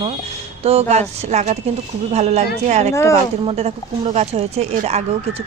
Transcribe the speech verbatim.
তো গাছ লাগাতে কিন্তু খুবই ভালো লাগছে। আর একটা বালতির মধ্যে দেখো কুমড়ো গাছ হয়েছে, এর আগেও কিছু